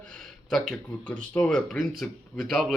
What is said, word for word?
так як використовує принцип видавлення